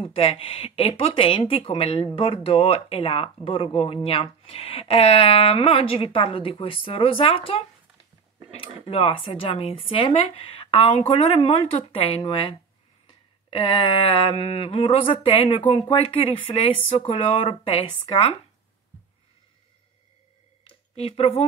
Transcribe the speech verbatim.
e potenti come il Bordeaux e la Borgogna. Eh, ma oggi vi parlo di questo rosato, lo assaggiamo insieme. Ha un colore molto tenue, ehm, un rosa tenue con qualche riflesso color pesca. Il profumo